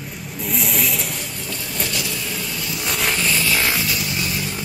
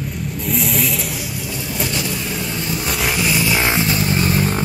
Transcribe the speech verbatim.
(no speech)